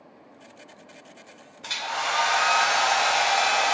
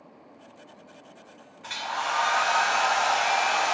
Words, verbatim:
(no speech)